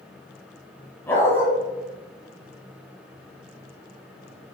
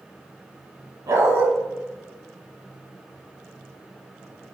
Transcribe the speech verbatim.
(no speech)